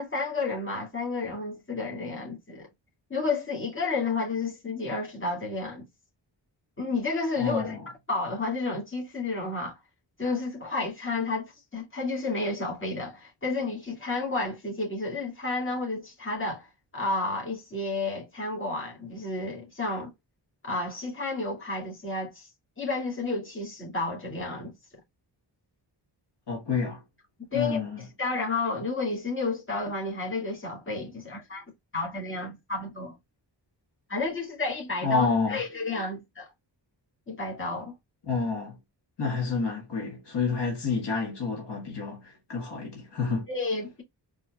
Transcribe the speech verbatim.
三个人吧，三个人或四个人的样子。如果是一个人的话，就是十几二十刀这个样子。你这个是如果是好的话，这种鸡翅这种哈，这种是快餐，它它就是没有小费的。但是你去餐馆吃一些，比如说日餐呢，或者其他的啊、呃、一些餐馆，就是像啊、呃、西餐牛排这些要七，一般就是六七十刀这个样子。好贵啊！对，六十刀，然后如果你是六十刀的话，你还得个小费，就是二三十刀这个样子，差不多。反正就是在一百刀对、哦、这个样子的，一百刀。哦，那还是蛮贵，所以说还是自己家里做的话比较更好一点。呵呵对，